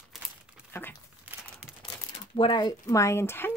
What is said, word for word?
Okay. What I, my intention